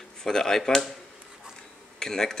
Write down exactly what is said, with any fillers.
For the iPad, connect